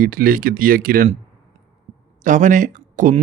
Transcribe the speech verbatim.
വീട്ടിലേക്ക് എത്തിയ കിരൺ അവനെ കൊന്നു